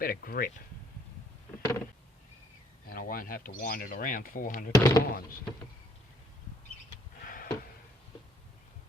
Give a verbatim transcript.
better grip. And I won't have to wind it around four hundred times.